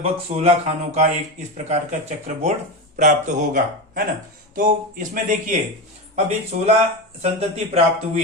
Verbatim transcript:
लगभग सोलह खानों का एक इस प्रकार का चक्रबोर्ड प्राप्त होगा, है ना। तो इसमें देखिए अब ये सोलह संतति प्राप्त हुई